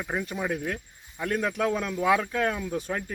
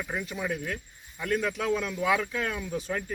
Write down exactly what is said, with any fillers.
Trench ಮಾಡಿದ್ವಿ. ಅಲ್ಲಿಂದ ಒಂದೊಂದು ವಾರಕ್ಕೆ ಒಂದು ಸೊಂಟಿ